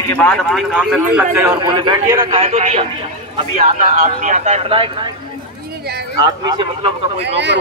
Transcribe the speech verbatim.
के बाद अपने काम में लग गए और बोले बैठिएगा, कह तो दिया। अभी आता आदमी आता है, आदमी से मतलब का कोई